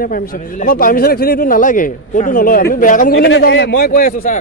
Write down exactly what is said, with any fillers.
permission আমাৰ permission actually এটো নালাগে ক'তো নলয় আমি বেয়া কাম কৰিবলৈ নাযাওঁ মই কৈ আছো স্যাৰ